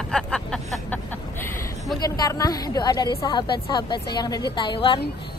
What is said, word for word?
Mungkin karena doa dari sahabat-sahabat saya yang ada di Taiwan,